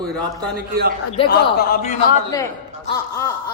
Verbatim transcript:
कोई राब्ता नहीं किया। देखो आपका अभी आपने